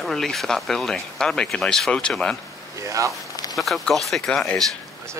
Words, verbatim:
Relief of that building. That'd make a nice photo, man. Yeah. Look how gothic that is.